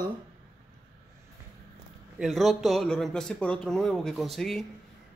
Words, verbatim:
El roto lo reemplacé por otro nuevo que conseguí.